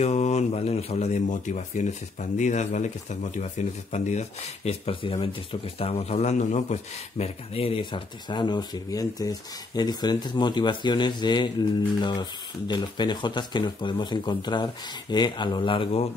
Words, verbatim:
¿vale? Nos habla de motivaciones expandidas, ¿vale? Que estas motivaciones expandidas es precisamente esto que estábamos hablando, ¿no? Pues mercaderes, artesanos, sirvientes, eh, diferentes motivaciones de los, de los P N Js que nos podemos encontrar eh, a lo largo